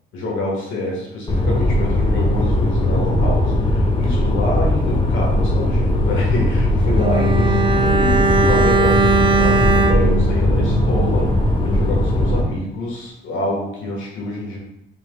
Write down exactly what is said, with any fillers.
jogar o C S especificamente, mas eu joguei algumas vezes na Lan House. Isso lá ainda, cara, nostalgia, peraí, fui lá ainda, eu saía da escola, eu jogava com os meus amigos, algo que eu acho que hoje em dia